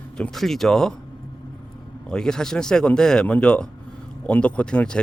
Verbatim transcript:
좀 틀리죠. 어, 이게 사실은 새 건데 먼저 언더 코팅을 제